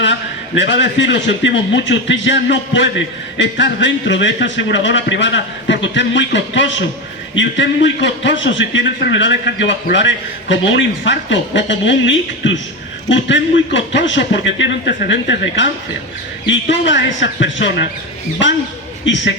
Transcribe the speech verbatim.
le va a decir, lo sentimos mucho, usted ya no puede estar dentro de esta aseguradora privada porque usted es muy costoso. Y usted es muy costoso si tiene enfermedades cardiovasculares como un infarto o como un ictus. Usted es muy costoso porque tiene antecedentes de cáncer. Y todas esas personas van y se